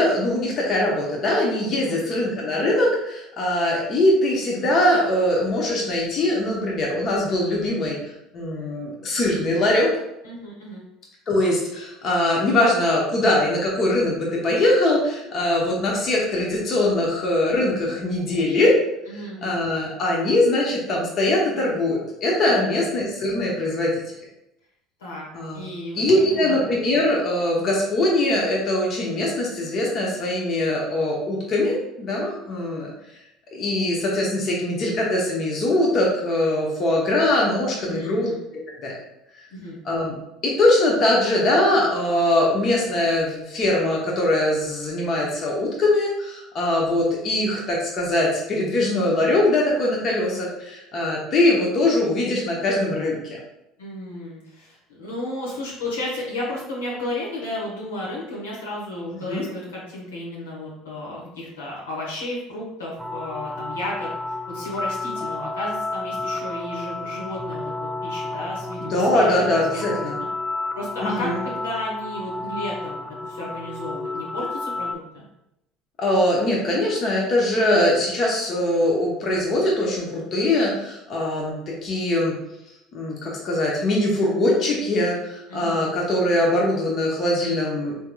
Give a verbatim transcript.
Э, ну, у них такая работа, да, они ездят с рынка на рынок, а, и ты всегда, э, можешь найти, ну, например, у нас был любимый, м, сырный ларек. То есть, а, неважно, куда и на какой рынок бы ты поехал, а, вот на всех традиционных, э, рынках недели, а, они, значит, там стоят и торгуют. Это местные сырные производители. Так, А, и вы или, например, э, в Гасконе это очень местность, известная своими, э, утками, да, э, и, соответственно, всякими деликатесами из уток, э, фуа-гра, ножками, Мгм, мгм. грудками и так далее. Мгм. Ам, и точно так же, да, а, местная ферма, которая занимается утками, а, вот их, так сказать, передвижной ларек, да, такой на колесах, а, ты его тоже увидишь на каждом рынке. М. Ну, слушай, получается, я просто у меня в голове, когда я вот думаю о рынке, у меня сразу в голове Мгм. встаёт картинка именно вот, а, каких-то овощей, фруктов, а, там, ягод, вот всего растительного. Оказывается, там есть еще и жив животная вот эта вот пища, да, с, видимо, Да, да, свежим, да, обязательно. свежим. Просто, а как Мгм. тогда они вот летом это всё организовывают? Не портятся продукты? А, нет, конечно, это же сейчас, э, у производят очень крутые, ам, такие, м, как сказать, мини-фургончики, Мгм. а, которые оборудованы холодильным